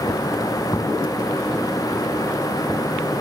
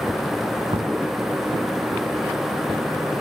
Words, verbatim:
(no speech)